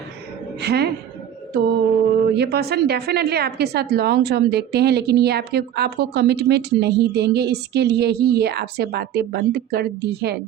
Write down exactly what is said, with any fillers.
हैं, तो ये पर्सन डेफिनेटली आपके साथ लॉन्ग टर्म देखते हैं, लेकिन ये आपके आपको कमिटमेंट नहीं देंगे, इसके लिए ही ये आपसे बातें बंद कर दी है।